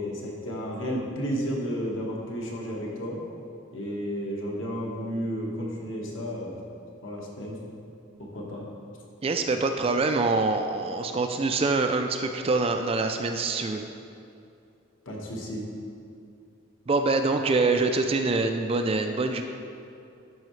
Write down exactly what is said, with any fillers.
Ça a été un réel plaisir d'avoir pu échanger avec toi et j'aurais bien voulu continuer ça euh, par la semaine, pourquoi pas. Yes, ben pas de problème. On, on se continue ça un, un petit peu plus tard dans, dans la semaine si tu veux. Pas de souci. Bon, ben donc, euh, je vais te souhaiter une, une bonne, une bonne